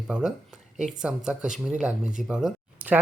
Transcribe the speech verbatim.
powder, एक चमचा कश्मीरी लाल मिरची पावडर, चार